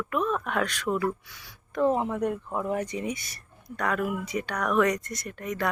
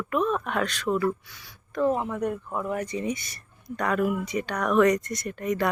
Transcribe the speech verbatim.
ছোট আর সরু, তো আমাদের ঘরোয়া জিনিস দারুণ, যেটা হয়েছে সেটাই দারুণ।